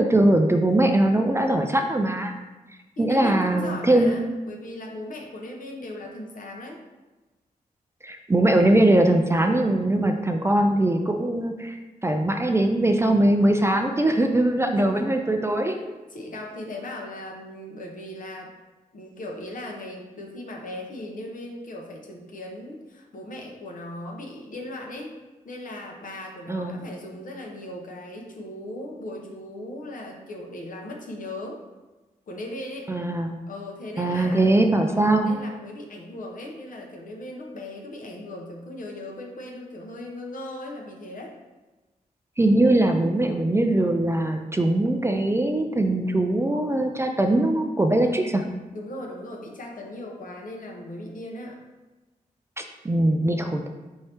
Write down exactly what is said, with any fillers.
Thừa hưởng từ bố mẹ nó nó cũng đã giỏi sẵn rồi mà. Nghĩa Bố mẹ cũng là giỏi thêm mà, bởi vì là bố mẹ của Devin đều là thần sáng đấy. bố mẹ của nhân viên đều là thần sáng, nhưng nhưng mà thằng con thì cũng phải mãi đến về sau mới mới sáng chứ. Đoạn đầu vẫn hơi tối tối. Chị đọc thì thấy bảo là ừ, bởi vì là ừ, kiểu ý là ngày từ khi mà bé thì Devin kiểu phải chứng kiến bố mẹ của nó bị điên loạn ấy, nên là bà của Ờ. nó đã phải dùng rất là nhiều cái chú bùa chú là kiểu để làm mất trí nhớ của Devin À, ấy. Ờ thế nên à là thế bảo sao. nên là mới bị ảnh hưởng ấy, nên là kiểu Devin lúc bé cứ bị ảnh hưởng, kiểu cứ nhớ nhớ quên quên, kiểu hơi ngơ ngơ ấy, là vì thế đấy. Hình như là bố mẹ của Như rồi là trúng cái thần chú ờ, tra tấn đúng không? Của Bellatrix à? Đúng rồi, đúng rồi, bị tra tấn nhiều quá nên là mới bị điên á. Ừ, nghe khổ.